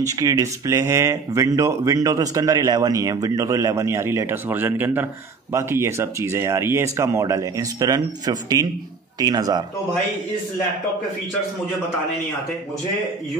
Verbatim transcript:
Inch की display है। Window window तो इसके अंदर इलेवन ही है, विंडो तो इलेवन ही आ रही लेटेस्ट वर्जन के अंदर। बाकी ये सब चीज़ें यार, ये इसका मॉडल है इंस्पिरन फिफ्टीन तीन हजार। तो भाई इस लैपटॉप के फीचर्स मुझे बताने नहीं आते, मुझे